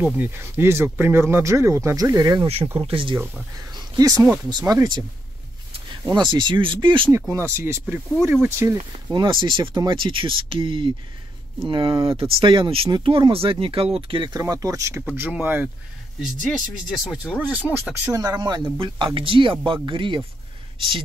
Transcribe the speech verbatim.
удобнее. Ездил, к примеру, на Джеле. Вот на Джеле реально очень круто сделано. И смотрим, смотрите. У нас есть ю эс би-шник, у нас есть прикуриватель, у нас есть автоматический э, этот, стояночный тормоз, задние колодки, электромоторчики поджимают. Здесь везде, смотрите, вроде смотришь, так все нормально. Блин, а где обогрев?